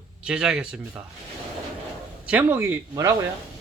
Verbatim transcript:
제작했습니다. 제목이 뭐라고요?